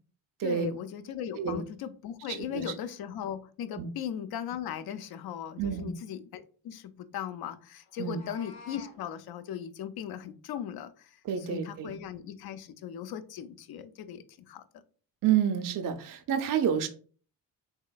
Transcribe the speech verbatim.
对，对，我觉得这个有帮助，对，就不会因为是的是的，有的时候那个嗯。病刚刚来的时候，就是你自嗯。己，呃，意识不到嘛，结果等你嗯。意识到的时候就已经病得很重了，对所以它会对对。让你一开始就有所警觉，这个也挺好的。嗯，是的，那它有时